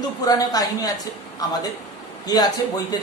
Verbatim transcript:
হিন্দু পুরাণে কাহিনী আছে, আমাদের কি আছে বইতে